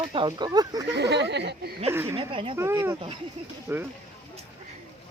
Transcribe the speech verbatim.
Tao có. Mấy chị mấy bài nhá, tao kia tao.